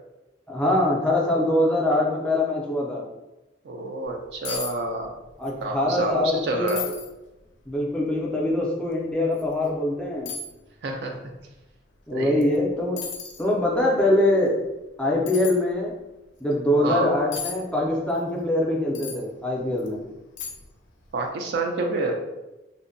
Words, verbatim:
हाँ, अठारह साल दो हज़ार आठ में पहला मैच हुआ था। ओ अच्छा। काफी अठारह सालों से साल चल के। रहा बिल्कुल बिल्कुल, तभी तो उसको इंडिया का त्योहार बोलते हैं। है। नहीं। वही है तो। तुम्हें पता है पहले आईपीएल में जब हाँ। दो हज़ार आठ में पाकिस्तान के प्लेयर भी खेलते थे आईपीएल में। पाकिस्तान के प्लेयर।